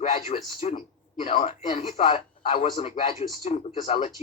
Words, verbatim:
graduate student, you know, and he thought I wasn't a graduate student because I looked